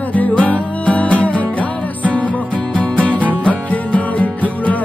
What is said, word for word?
では